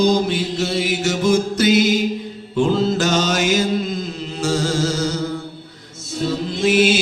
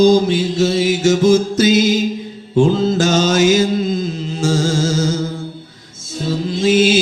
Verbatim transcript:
ഭൂമികൈകപുത്രി ഉണ്ടായെന്ന്